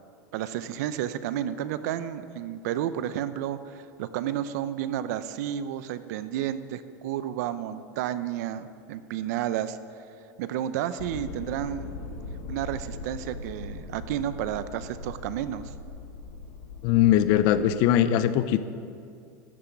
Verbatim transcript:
a las exigencias de ese camino. En cambio acá en, en Perú, por ejemplo, los caminos son bien abrasivos, hay pendientes, curva, montaña, empinadas. Me preguntaba si tendrán una resistencia que aquí, ¿no? Para adaptarse a estos caminos. Mm, es verdad, es que imagi- hace poquito